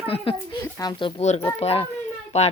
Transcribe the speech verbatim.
आमचं पोरग पा पाठ